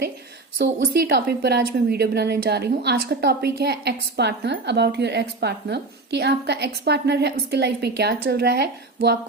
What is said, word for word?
Okay, सो उसी topic पर आज मैं वीडियो बनाने जा रही हूँ। आज का टॉपिक है ex partner, about your ex partner, कि आपका एक्स पार्टनर है उसके लाइफ में क्या चल रहा है, वो आपको